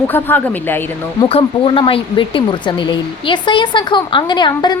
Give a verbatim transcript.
മുഖഭാഗമില്ലായിരുന്നു. മുഖം പൂർണ്ണമായും വെട്ടിമുറിച്ച നിലയിൽ. എസ് ഐ എ സംഘവും അങ്ങനെ അമ്പരന്ന്